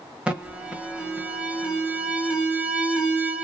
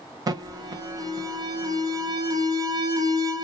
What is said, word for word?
(no speech)